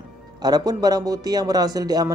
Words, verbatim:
Adapun barang bukti yang berhasil diamankan